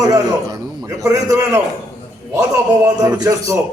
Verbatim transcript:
విపరీతమైన వాదోపవాదాలు చేస్తూ